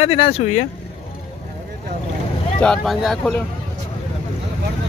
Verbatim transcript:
दिन सूई है चार पाँच खोलो